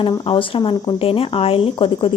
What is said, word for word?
మనం అవసరం అనుకుంటేనే ఆయిల్ని కొద్ది కొద్ది